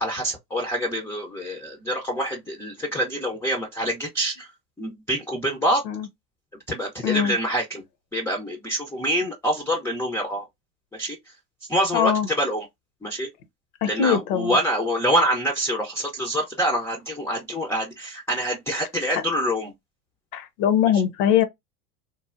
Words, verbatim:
على حسب. اول حاجه بيبقى دي رقم واحد، الفكره دي لو هي ما اتعالجتش بينكم وبين بعض مم. بتبقى بتتقلب مم. للمحاكم، بيبقى بيشوفوا مين افضل بانهم يرعاها. ماشي، في معظم الوقت اه بتبقى الام. ماشي، لان اكيد طبعا. وانا لو انا عن نفسي ولو حصلت لي الظرف ده انا هديهم هديهم هدي انا هدي هدي العيال دول للام. لأمهم فهي